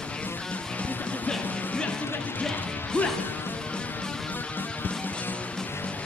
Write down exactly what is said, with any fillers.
(no speech)